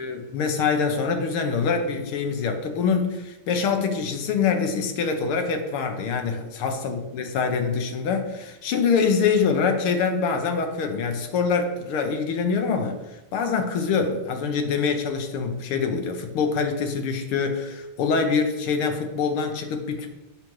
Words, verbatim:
mesaiden sonra düzenli olarak bir şeyimiz yaptık. Bunun beş altı kişisi neredeyse iskelet olarak hep vardı. Yani hastalık vesairenin dışında. Şimdi de izleyici olarak şeyden bazen bakıyorum. Yani skorlarla ilgileniyorum ama bazen kızıyorum. Az önce demeye çalıştığım şey de buydu. Futbol kalitesi düştü. Olay bir şeyden futboldan çıkıp bir